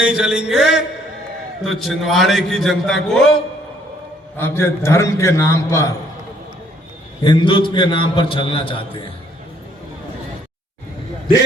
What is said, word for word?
नहीं चलेंगे तो छिंदवाड़े की जनता को अपने धर्म के नाम पर, हिंदुत्व के नाम पर छलना चाहते हैं।